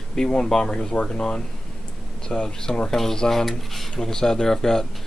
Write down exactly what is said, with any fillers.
B one bomber he was working on. So I'm just going to work on the design. Look inside there, I've got